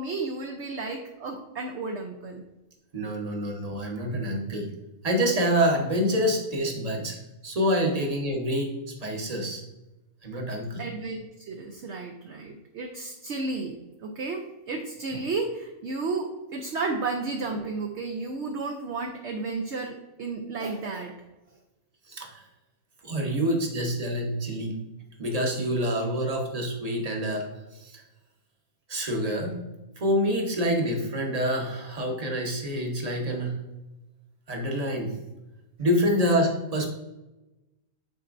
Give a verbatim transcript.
Me, you will be like a, an old uncle. No, no, no, no. I'm not an uncle. I just have a adventurous taste buds, so I'll taking every spices. I'm not uncle. Adventurous, right, right. It's chilly, okay? It's chilly. You, it's not bungee jumping, okay? You don't want adventure in like that. For you, it's just a chili because you love more of the sweet and uh, sugar. For me, it's like different. Uh, how can I say? It's like an adrenaline. Different uh, pers-